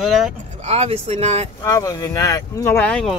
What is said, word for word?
Know that? Obviously not. Obviously not. You know what? I ain't gonna